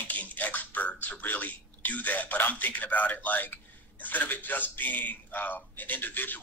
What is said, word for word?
banking expert to really do that. But I'm thinking about it like, instead of it just being um, an individual